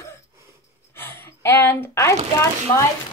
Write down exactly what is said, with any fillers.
And I've got my